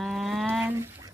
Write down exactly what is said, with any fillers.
Yan.